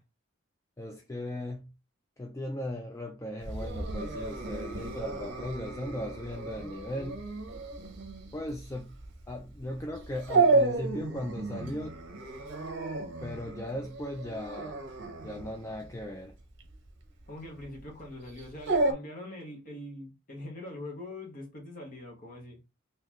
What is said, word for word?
Es que, ¿qué tiene de R P G? Bueno, pues si usted mientras va progresando va subiendo de nivel, pues eh, ah, yo creo que al principio cuando salió, pero ya después ya, ya no nada que ver. Como que al principio cuando salió, o sea, le cambiaron el, el, el género al juego después de salida, o como así.